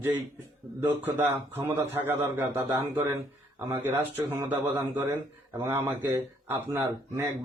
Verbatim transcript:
যেই দক্ষতা ক্ষমতা থাকা দরকার তা দান করেন, আমাকে রাষ্ট্র ক্ষমতা প্রদান করেন এবং আমাকে আপনার নেক